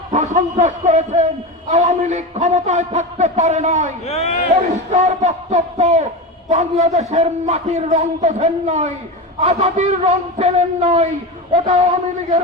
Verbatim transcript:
সন্ত্রাস করেছেন, আওয়ামী লীগ ক্ষমতায় থাকতে পারে নাই। পরিষ্কার বক্তব্য, বাংলাদেশের মাটির রং বোঝেন নাই, আজাদির রং চেনেন নাই, ওটা আওয়ামী লীগের